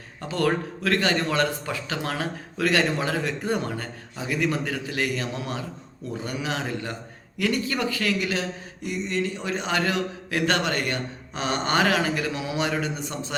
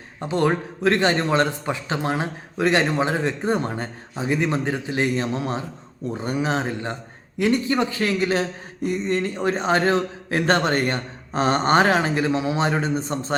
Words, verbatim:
അപ്പോൾ ഒരു കാര്യം വളരെ സ്പഷ്ടമാണ്, ഒരു കാര്യം വളരെ വ്യക്തമാണ്. അഗതി മന്ദിരത്തിലെ ഈ അമ്മമാർ ഉറങ്ങാറില്ല. എനിക്ക് പക്ഷേങ്കിൽ ഈ ഒരു ആരോ എന്താ പറയുക, ആരാണെങ്കിലും അമ്മമാരോട് ഇന്ന് സംസാരിക്കും